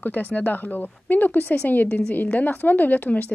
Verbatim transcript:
fakültəsinə daxil olub. min doqquz yüz səksən yeddinci ildə Naxçıvan Dövlət Universitetində